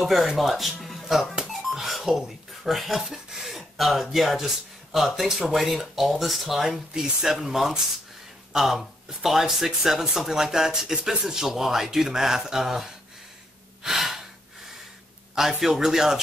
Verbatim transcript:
very much. Uh, holy crap. Uh, yeah, just uh, thanks for waiting all this time, these seven months, um, five, six, seven, something like that. It's been since July. Do the math. Uh, I feel really out of